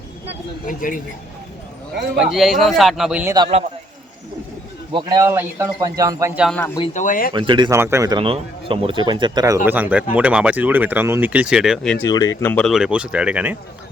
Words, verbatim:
पंचेचाळीस ना साठ ना बैल नाहीत आपला बोकड्यावाला इकडून पंचावन्न पंचावन्न बैल तर वय पंचेचाळीस ना मागताय मित्रांनो. समोरचे पंच्याहत्तर हजार रुपये सांगतायत. मोठे माबाची जोडे मित्रांनो निखिल शेड यांची जोडे एक नंबर जोडे पाहू शकता या ठिकाणी.